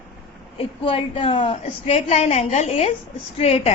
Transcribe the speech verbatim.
equal uh, straight line angle is straight angle.